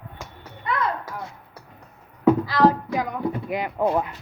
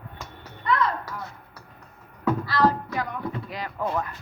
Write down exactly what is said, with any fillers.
Out. Out, chalo. Game over.